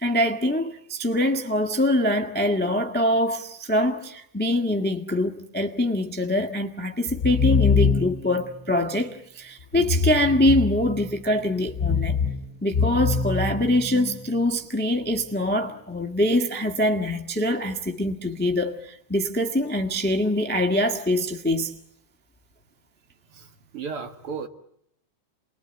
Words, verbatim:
And I think students also learn a lot of from being in the group, helping each other and participating in the group work project, which can be more difficult in the online because collaborations through screen is not always as a natural as sitting together discussing and sharing the ideas face to face. Yeah, of course.